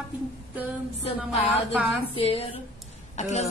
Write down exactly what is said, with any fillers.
pintando, sentado o dia inteiro. Aquelas